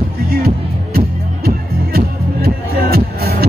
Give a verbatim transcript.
To you.